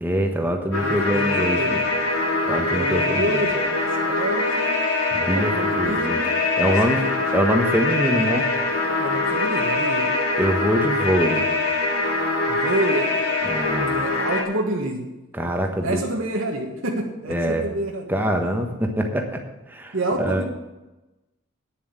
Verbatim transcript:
Eita, agora eu tô me pegando mesmo. Agora eu tô me pegando mesmo. É o nome, é o nome feminino, né? Eu vou de vôlei. Vôlei. Automobilismo. Caraca, eu Essa eu também erraria. Essa eu também É, erraria. caramba. E é automobilismo.